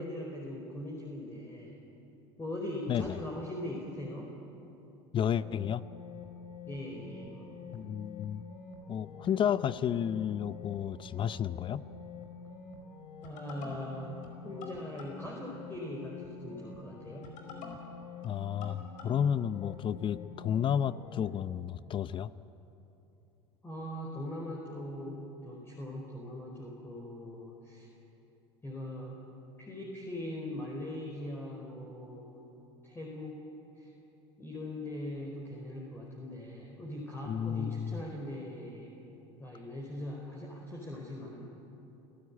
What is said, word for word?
계절까지 지금 고민 중인데, 뭐 어디 자주 네네. 가보신 데 있으세요? 여행이요? 예, 예. 음, 뭐, 혼자 가시려고 지금 하시는 거예요? 아, 혼자라면 가족끼리 갔으면 좋을 것 같아요. 아, 그러면은 뭐, 저기, 동남아 쪽은 어떠세요? 아, 동남아 쪽 좋죠. 동남아 쪽, 그, 제가 필리핀, 말레이시아, 뭐, 태국, 이런 데도 괜찮을 것 같은데, 어디 가, 어디 음, 추천하신 데가 있나요? 추천, 하시, 추천하실 만한?